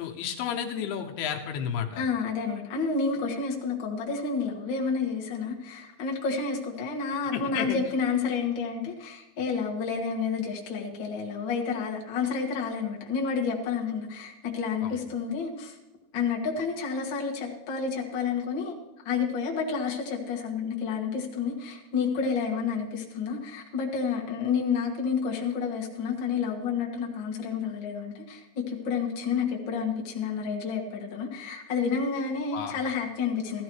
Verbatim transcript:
ఇష్టం అనేది నీలో ఒకటి ఏర్పడింది మాట. ఆ! అదే అనమాట. అండ్ నేను క్వెషన్ ఏసుకున్నా కొంపదీసి నేను లవ్ ఏమన్నా చేశానా? అన్నట్టు క్వెషన్ ఏసుకుంటే, నా ఆత్మ నాకు చెప్పిన ఆన్సర్ ఏంటి అంటే, ఏ లవ్ లేదు ఏం లేదు జస్ట్ లైకేలే లవ్ అయితే రాదు. ఆన్సర్ అయితే రాలేదనమాట. నేను వాడికి చెప్పాలనుకున్నా. నాకిలా అవును. అనిపిస్తుంది అన్నట్టు. కానీ చాలా సార్లు చెప్పాలి, చెప్పాలి అనుకోని ఆగిపోయా. బట్ లాస్ట్‌లో చెప్పేసానమాట. నాకిలా అనిపిస్తుంది. నీకు కూడా ఇలా ఏమన్నా అనిపిస్తుందా? బట్ నేను నాకు నేను క్వెషన్ కూడా వేసుకున్నా. కానీ లవ్ అన్నట్టు నాకు ఆన్సర్ ఏం రాలేదు అంటే, నీకిప్పుడు అనిపించింది నాకెప్పుడో అనిపించింది అన్న రేంజ్‌లో చెప్పాడు అతను. అది వినంగానే వావ్! చాలా హ్యాపీ అనిపించింది.